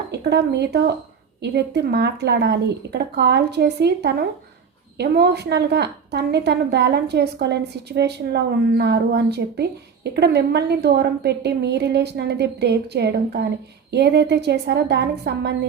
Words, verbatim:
ఇక్కడ మీతో ఈ వ్యక్తి మాట్లాడాలి. ఇక్కడ కాల్ చేసి తను ఎమోషనల్గా తన్ని తను బ్యాలెన్స్ చేసుకోలేని సిచ్యువేషన్లో ఉన్నారు అని చెప్పి ఇక్కడ మిమ్మల్ని దూరం పెట్టి మీ రిలేషన్ అనేది బ్రేక్ చేయడం కానీ ఏదైతే చేశారో దానికి సంబంధించి